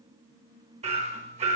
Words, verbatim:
(no speech)